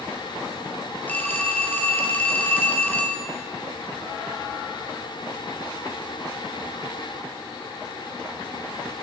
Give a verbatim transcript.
(no speech)